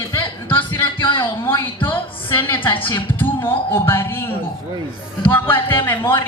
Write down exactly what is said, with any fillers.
Ntosireti oyo moito Senator Cheptumo Obaringo. Ntwagwate memory